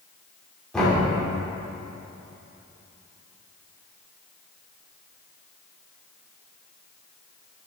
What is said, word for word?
(no speech)